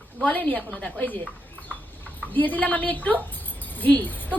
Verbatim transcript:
গলেনি এখনো, দেখো এই যে দিয়ে দিলাম আমি একটু ঘি। তো